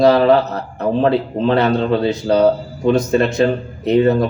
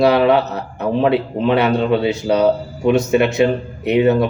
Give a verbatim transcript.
తెలంగాణలో ఉమ్మడి ఉమ్మడి ఆంధ్రప్రదేశ్లో పోలీస్ సెలక్షన్ ఏ విధంగా